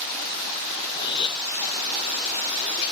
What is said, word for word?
(no speech)